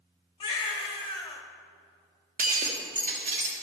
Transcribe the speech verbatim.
(no speech)